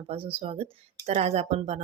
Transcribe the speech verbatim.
पासून स्वागत। तर आज आपण बनव